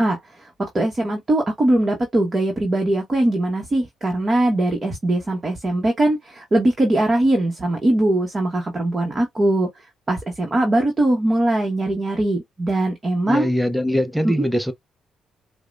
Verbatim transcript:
Kak, waktu S M A tuh aku belum dapet tuh gaya pribadi aku yang gimana sih, karena dari S D sampai S M P kan lebih ke diarahin sama ibu, sama kakak perempuan aku. Pas S M A baru tuh mulai nyari-nyari dan Iya emang iya, dan lihatnya di mhm, media sosial.